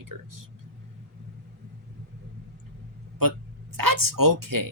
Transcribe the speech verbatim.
But that's okay.